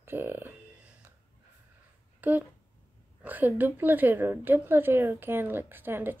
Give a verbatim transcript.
Okay. Good. Okay, duplicator. Duplicator can like stand a